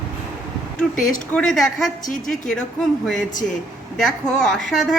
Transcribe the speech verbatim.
একটু টেস্ট করে দেখাচ্ছি যে কিরকম হয়েছে। দেখো, অসাধারণ।